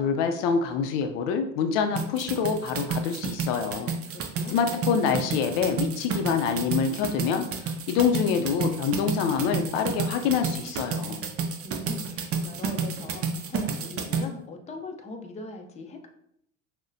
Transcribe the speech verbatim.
돌발성 강수 예보를 문자나 푸시로 바로 받을 수 있어요. 그렇게? 스마트폰 날씨 앱에 위치 기반 알림을 켜두면 이동 중에도 변동 상황을 빠르게 확인할 수 있어요. 음, 여러 앱에서 하는 일이라면 어떤 걸 더 믿어야 할지 헷갈려.